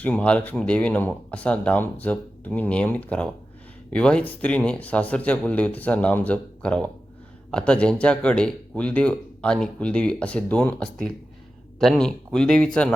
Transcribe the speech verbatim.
श्री महालक्ष्मी देवी नमः असा नाम जप तुम्ही नियमित करावा. विवाहित स्त्रीने सासरच्या कुलदेवतेचा नाम जप करावा. आता ज्यांच्याकडे कुलदेव आणि कुलदेवी असे दोन असतील त्यांनी कुलदेवीचा